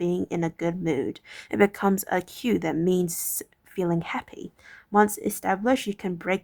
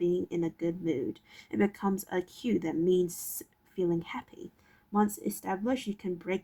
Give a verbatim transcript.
being in a good mood. It becomes a cue that means feeling happy. Once established, you can break